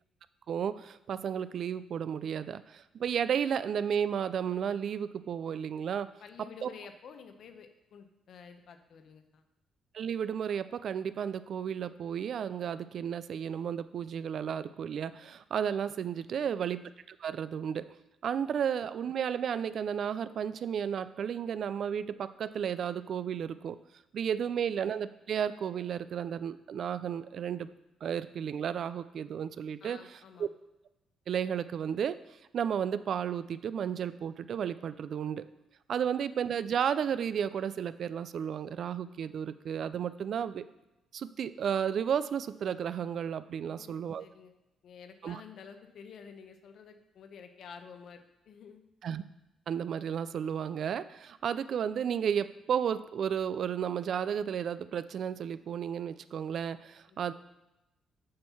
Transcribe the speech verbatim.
இருக்கும். பசங்களுக்கு லீவு போட முடியாது. அப்ப இடையில இந்த மே மாதம்லாம் லீவுக்கு போவோம் இல்லைங்களா? பள்ளி அப்போ விடுமுறை அப்போ நீங்க போய் வே உன் அ இது பார்த்துட்டு வருவீங்களா? பள்ளி விடுமுறை அப்ப கண்டிப்பா அந்த கோவில்ல போயி, அங்க அதுக்கு என்ன செய்யணுமோ அந்த பூஜைகள் எல்லாம் இருக்கும் இல்லையா? அதெல்லாம் செஞ்சுட்டு வழிபட்டுட்டு வர்றது உண்டு. அன்று உண்மையாலுமே அன்னைக்கு அந்த நாகர் பஞ்சமி நாட்கள் இங்க நம்ம வீட்டு பக்கத்துல ஏதாவது கோவில் இருக்கும். இப்படி எதுவுமே இல்லன்னா, அந்த பிள்ளையார் கோவில்ல இருக்கிற அந்த ந நாகன் ரெண்டு இருக்கு இல்லைங்களா? ராகு, கேதுன்னு சொல்லிட்டு ஆ, ஆமா. சிலைகளுக்கு வந்து நம்ம வந்து பால் ஊத்திட்டு, மஞ்சள் போட்டுட்டு வழிபடுறது உண்டு. அது வந்து இப்ப இந்த ஜாதக ரீதியா கூட சில பேர்லாம் சொல்லுவாங்க. ராகு, கேது இருக்கு. அது மட்டும் தான் வெ சுத்தி அ ரிவர்ஸ்ல சுத்துற கிரகங்கள் அப்டின்லாம் சொல்லுவாங்க. சரிங்க. ஆமா. எனக்கெல்லாம் அந்த அளவுக்கு தெரியாது. நீங்க சொல்றத கேட்கும்போது எனக்கே ஆர்வமா இருக்கு. அந்த மாரிலாம் சொல்லுவாங்க. அதுக்கு வந்து நீங்க எப்போ ஒரு ஒரு ஒரு நம்ம ஜாதகத்துல ஏதாவது பிரச்சனைன்னு சொல்லி போனீங்கன்னு வச்சுக்கோங்களேன், அது